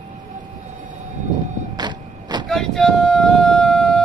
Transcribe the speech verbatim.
係かりちゃん。